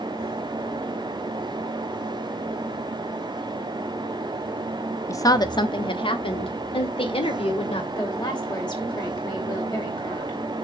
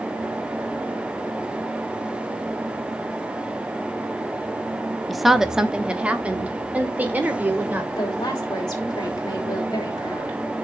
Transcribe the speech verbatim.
He saw that something had happened, and the interview would not. Those last words from Frank made Will very proud.